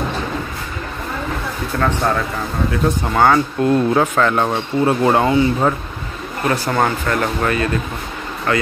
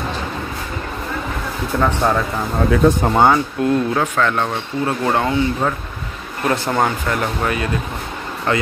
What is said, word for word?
इतना सारा काम है। और देखो सामान पूरा फैला हुआ है, पूरा गोडाउन भर पूरा सामान फैला हुआ है, ये देखो।